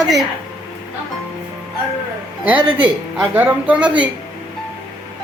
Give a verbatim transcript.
નથી હે દીદી, આ ગરમ તો નથી.